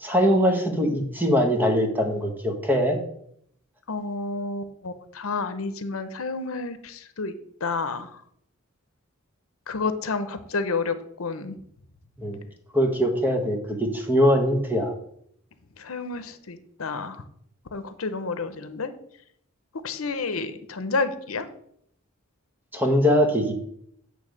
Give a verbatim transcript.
사용할 수도 있지만이 달려있다는 걸 기억해. 어, 다 아니지만 사용할 수도 있다. 그거 참 갑자기 어렵군. 음, 그걸 기억해야 돼. 그게 중요한 힌트야. 사용할 수도 있다. 어, 갑자기 너무 어려워지는데? 혹시 전자기기야? 전자기기.